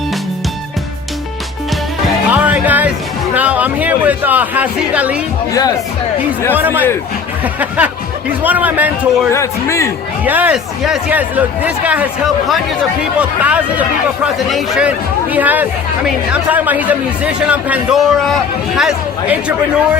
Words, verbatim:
All right, guys. Now I'm here with uh, Haziq Ali. Yes. He's yes, one of my. He's one of my mentors. That's me. Yes, yes, yes. Look, this guy has helped hundreds of people, thousands of people across the nation. He has, I mean, I'm talking about he's a musician on Pandora, has entrepreneurs.